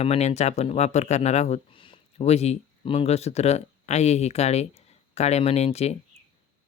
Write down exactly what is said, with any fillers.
मण्यांचा आपण वापर करणार आहोत. वही, मंगळसूत्र आहे हे काळे काळ्या मण्यांचे.